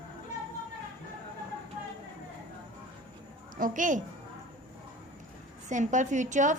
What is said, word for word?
Okay. Simple future